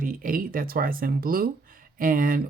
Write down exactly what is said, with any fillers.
eight. That's why it's in blue. And